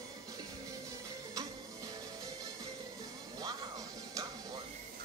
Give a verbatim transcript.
Wow, that was